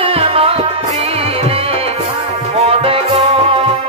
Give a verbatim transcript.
(no speech)